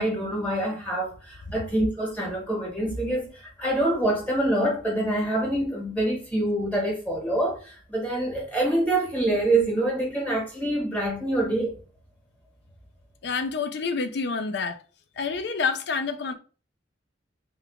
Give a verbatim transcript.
I don't know why I have a thing for stand-up comedians because I don't watch them a lot, but then I have any very few that I follow. But then I mean they're hilarious, you know, and they can actually brighten your day. I'm totally with you on that. I really love stand up